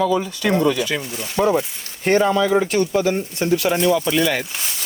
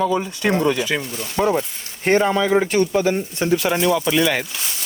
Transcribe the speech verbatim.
Gold steam ग्रोचे steam grow बरोबर. हे रामा ॲग्रोटेकचे उत्पादन संदीप सरांनी वापरलेले आहेत.